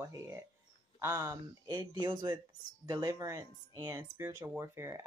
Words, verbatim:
ahead. Um, it deals with deliverance and spiritual warfare